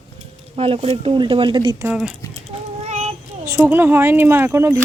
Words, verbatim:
ভালো করে একটু উল্টে পাল্টে দিতে হবে। শুকনো হয়নি মা এখনো।